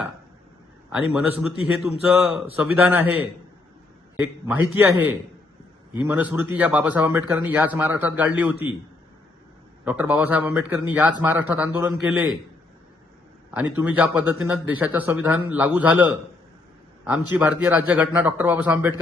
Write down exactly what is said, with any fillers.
आणि मनुस्मृती हे तुमचं संविधान आहे, एक माहिती आहे. ही मनुस्मृती ज्या बाबासाहेब आंबेडकरांनी याच महाराष्ट्रात गाडली होती. डॉक्टर बाबासाहेब आंबेडकरांनी याच महाराष्ट्रात आंदोलन केले आणि तुम्ही ज्या पद्धतीनं देशाचं संविधान लागू झालं, आमची भारतीय राज्यघटना डॉक्टर बाबासाहेब आंबेडकर